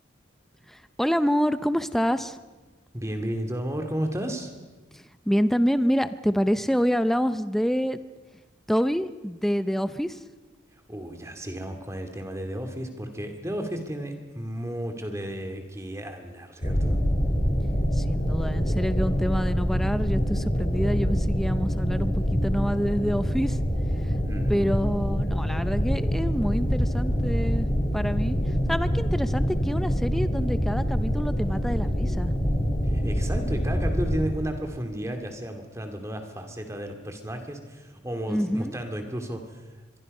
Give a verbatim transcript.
Hola amor, ¿cómo estás? Bien, bien, ¿y tu amor? ¿Cómo estás? Bien también. Mira, ¿te parece hoy hablamos de Toby de The Office? Uy, ya sigamos con el tema de The Office, porque The Office tiene mucho de qué hablar, ¿cierto? Sin duda, en serio que es un tema de no parar. Yo estoy sorprendida. Yo pensé que íbamos a hablar un poquito nomás de The Office, Mm. pero no, la verdad que es muy interesante para mí. O sea, más que interesante que una serie donde cada capítulo te mata de la risa. Exacto, y cada capítulo tiene una profundidad, ya sea mostrando nuevas facetas de los personajes o mos- Ujú. mostrando incluso